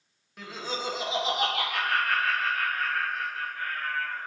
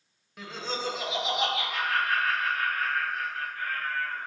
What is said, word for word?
(no speech)